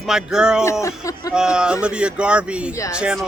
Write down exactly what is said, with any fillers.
My girl, uh, Olivia Garvey yes. channel.